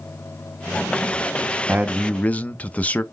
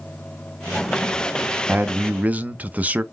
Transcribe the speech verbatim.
Had he risen to the surface?